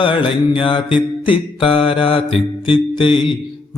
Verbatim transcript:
തിത്തിത്താര തിത്തിത്തേ